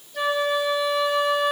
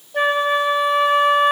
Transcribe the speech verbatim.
(no speech)